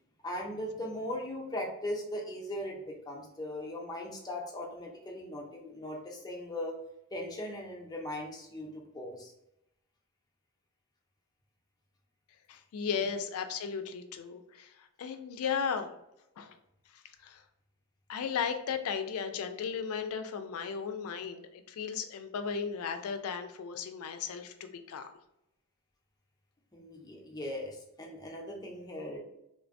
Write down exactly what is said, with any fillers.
And the more you practice, the easier it becomes. The, your mind starts automatically noti- noticing uh, tension, and it reminds you to pause. Yes, absolutely true. And yeah, I like that idea, gentle reminder from my own mind. It feels empowering rather than forcing myself to be calm. And ye- yes, and another thing here